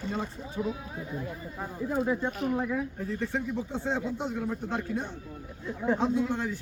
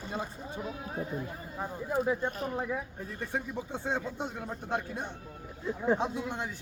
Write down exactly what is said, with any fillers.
ছোট এটা ওটা চারটন লাগে এই যে দেখছেন কি বক্তাছে পঞ্চাশ গ্রাম একটা দার কিনা